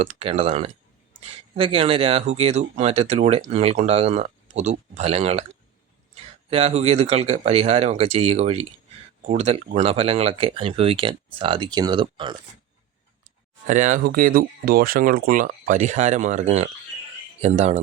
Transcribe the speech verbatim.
വെക്കേണ്ടതാണ്. ഇതൊക്കെയാണ് രാഹുകേതു മാറ്റത്തിലൂടെ നിങ്ങൾക്കുണ്ടാകുന്ന പൊതുഫലങ്ങൾ. രാഹുകേതുക്കൾക്ക് പരിഹാരമൊക്കെ ചെയ്യുക വഴി കൂടുതൽ ഗുണഫലങ്ങളൊക്കെ അനുഭവിക്കാൻ സാധിക്കുന്നതും ആണ്. രാഹുകേതു ദോഷങ്ങൾക്കുള്ള പരിഹാര മാർഗങ്ങൾ എന്താണെന്ന്